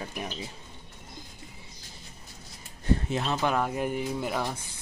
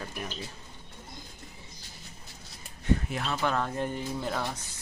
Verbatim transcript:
करते हैं आगे। यहाँ पर आ गया जी मेरा